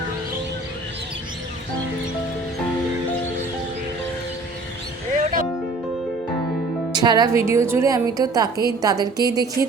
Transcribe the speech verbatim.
সারা video জুড়ে আমি তো তাকেই তাদেরকেই দেখিয়ে